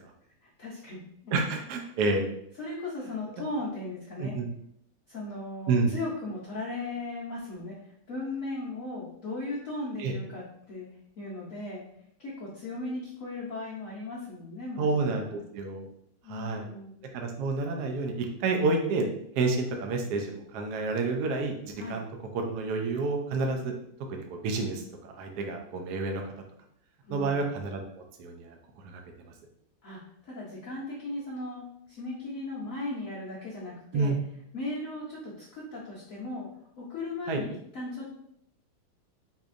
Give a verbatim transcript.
確かに。なんか、ええ。それこそそのトーンっていうんですかね、うんうん。その、うん。強くも取られますもんね。文面をどういうトーンでええ。言うかっていうので、結構強めに聞こえる場合もありますもんね、文そうなんで字だと。すよ。うーはい。ん。だからそうならないように一回置いて、返信とかメッセージも考えられるぐらい、時はい。間と心の余裕を必ず、特にこうビジネスとか相手がこう目上の方とかの場合はうん。必ず持つようには心がけてます。あ、ただ時間的にその締め切りの前にやるだけじゃなくて、うん。メールをちょっと作ったとしても、送るはい。前に一旦ちょ